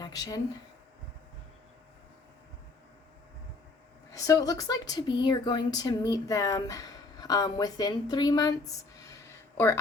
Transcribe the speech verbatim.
Action. So it looks like to me you're going to meet them um, within three months.